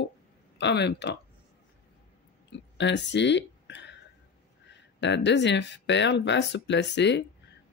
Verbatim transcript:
en même temps. Ainsi, la deuxième perle va se placer